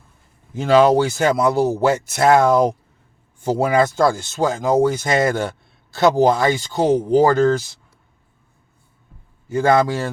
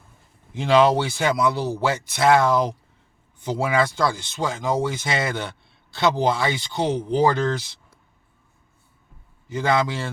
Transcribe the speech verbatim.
You know, I always had my little wet towel for when I started sweating. I always had a couple of ice cold waters. You know what I mean?